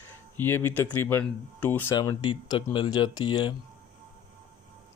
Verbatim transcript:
ये भी तकरीबन टू सेवेंटी तक मिल जाती है।